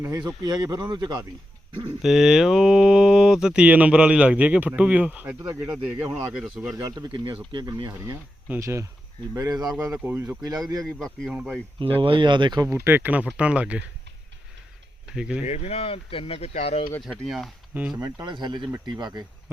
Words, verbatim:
ਨਹੀਂ ਸੁੱਕੀ ਹੈਗੀ ਫਿਰ ਉਹਨੂੰ ਚਕਾ ਦੀ ਤੇ ਉਹ ਤੇ ਤੀਏ ਨੰਬਰ ਵਾਲੀ ਲੱਗਦੀ ਹੈ ਕਿ ਫੱਟੂ ਵੀ ਉਹ ਇੱਧਰ ਦਾ ਗੇੜਾ ਦੇ ਗਿਆ ਹੁਣ ਆ ਕੇ ਦੱਸੂਗਾ ਰਿਜ਼ਲਟ ਵੀ ਕਿੰਨੀਆਂ ਸੁੱਕੀਆਂ ਕਿੰਨੀਆਂ ਹਰੀਆਂ। ਅੱਛਾ ਮੇਰੇ ਹਿਸਾਬ ਨਾਲ ਤਾਂ ਕੋਈ ਨਹੀਂ ਸੁੱਕੀ ਲੱਗਦੀ ਹੈਗੀ ਬਾਕੀ ਹੁਣ ਭਾਈ ਲੋ ਬਾਈ ਆ ਦੇਖੋ ਬੂਟੇ ਇੱਕ ਨਾ ਫੁੱਟਣ ਲੱਗ ਗਏ ਠੀਕ ਹੈ। ਫਿਰ ਵੀ ਨਾ ਤਿੰਨ ਕੁ ਚਾਰ ਛਟੀਆਂ ਸੀਮੈਂਟ ਵਾਲੇ ਸੈੱਲੇ 'ਚ ਮਿੱਟੀ ਪਾ ਕੇ